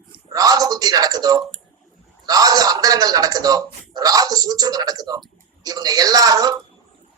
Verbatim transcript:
ராகு புத்தி நடக்குதோ, ராகு அந்தரங்கள் நடக்குதோ, ராகு சூட்சமம் நடக்குதோ, இவங்க எல்லாரும்